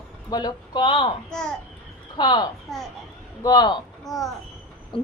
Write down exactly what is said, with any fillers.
বলো ক, খ, গ।